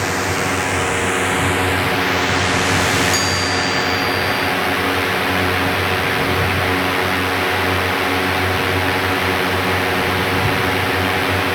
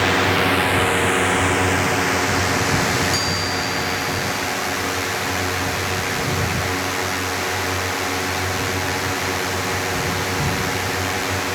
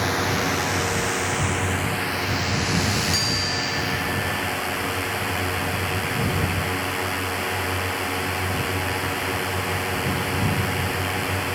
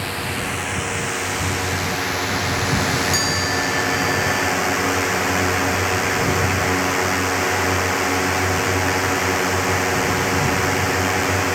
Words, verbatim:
(no speech)